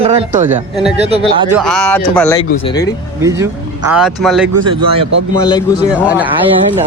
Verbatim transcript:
રાખતો જા એને કેતો પેલા આ જો આ હાથમાં લાગ્યું છે રેડી બીજું આ હાથમાં લાગ્યું છે જો અહીંયા પગમાં લાગ્યું છે અને આ હે ને